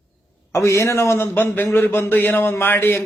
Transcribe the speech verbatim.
ಅವು ಏನೇನೋ ಒಂದೊಂದು ಬಂದು ಬೆಂಗಳೂರಿಗೆ ಬಂದು ಏನೋ ಒಂದು ಮಾಡಿ